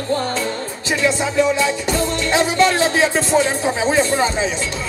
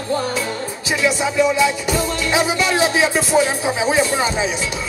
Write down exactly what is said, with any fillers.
Kill yourself down like everybody will be here before them come here. We have to run there.